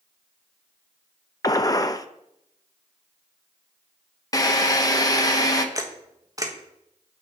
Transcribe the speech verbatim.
(no speech)